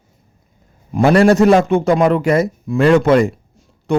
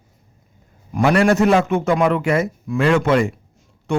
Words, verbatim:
મને નથી લાગતું તમારો ક્યાંય મેળ પડે. તો